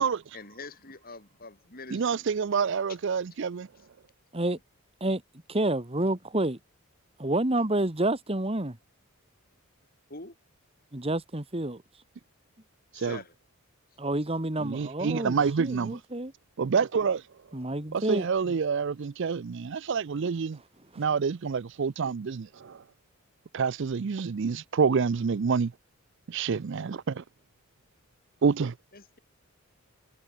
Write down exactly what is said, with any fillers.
in history of, of ministry. You know what I was thinking about, Erica and Kevin? Hey, hey, Kev, real quick. What number is Justin wearing? Who? Justin Fields. Seven. Oh, he gonna be number. He, oh, he got a Mike Vick number. Okay. But back to what I, Mike I was saying earlier, Erica and Kevin, man. I feel like religion nowadays become like a full-time business. Pastors are using these programs to make money. Shit, man. Full-time.